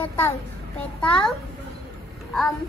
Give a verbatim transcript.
từ về tới um,